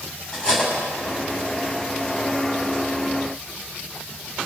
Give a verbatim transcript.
(no speech)